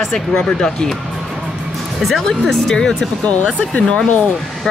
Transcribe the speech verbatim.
Classic rubber ducky. Is that like the stereotypical, that's like the normal